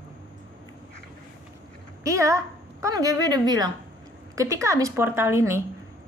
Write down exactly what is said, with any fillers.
Iya, kan G W udah bilang ketika habis portal ini